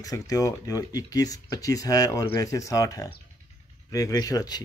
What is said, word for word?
देख सकते हो जो इक्कीस पच्चीस है और वैसे साठ है। ब्रेक रेशो अच्छी।